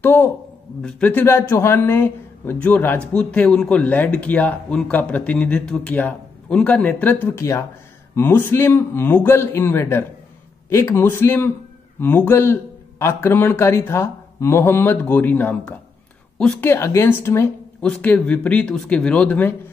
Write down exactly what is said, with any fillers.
तो पृथ्वीराज चौहान ने जो राजपूत थे उनको लैड किया, उनका प्रतिनिधित्व किया, उनका नेतृत्व किया। मुस्लिम मुगल इन्वेडर, एक मुस्लिम मुगल आक्रमणकारी था मोहम्मद गोरी नाम का, उसके अगेंस्ट में, उसके विपरीत, उसके विरोध में